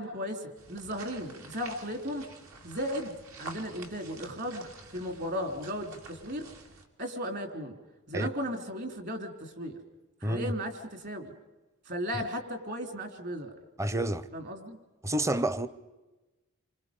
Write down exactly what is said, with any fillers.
كويسه للظاهرين بسبب عقليتهم، زائد عندنا الانتاج والاخراج في المباراه وجوده التصوير اسوأ ما يكون. زمان كنا متساويين في جوده التصوير، حاليا ما عادش في تساوي، فاللاعب حتى كويس ما عادش بيظهر. عادش بيظهر، فاهم قصدي؟ خصوصا بقى